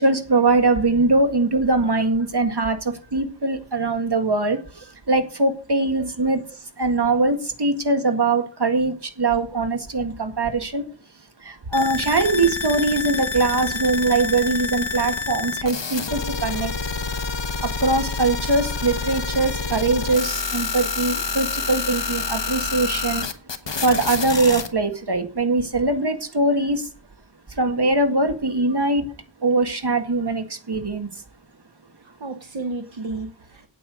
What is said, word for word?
Festivals provide a window into the minds and hearts of people around the world. Like folk tales, myths, and novels teach us about courage, love, honesty, and comparison. Uh, sharing these stories in the classroom, libraries, and platforms help people to connect across cultures, literatures, courageous, empathy, critical thinking, appreciation for the other way of life, right? When we celebrate stories from wherever, we unite over shared human experience. Absolutely.